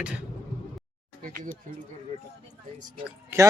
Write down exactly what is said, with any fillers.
क्या